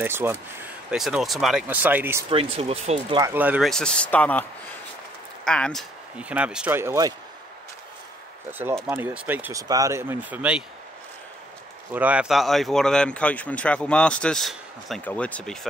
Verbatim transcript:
This one, but it's an automatic Mercedes Sprinter with full black leather. It's a stunner, and you can have it straight away. That's a lot of money, but speak to us about it. I mean, for me, would I have that over one of them Coachman Travel Masters? I think I would, to be fair.